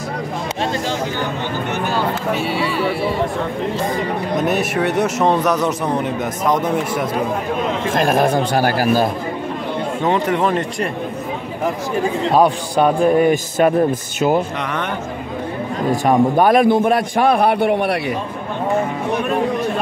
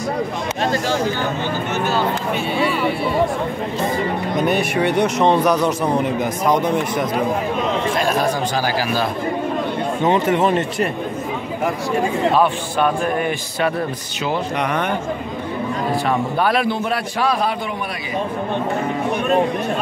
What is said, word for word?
Mana shu edi شانزده هزار so'm edi. Savdo meshtasi bu. Qayda qilsam sanakanda. Nomer telefon nechi? هفتصد هشتصد و بیست و چهار. Aha. چند بود؟ دلار نمره چند خرد رو اومده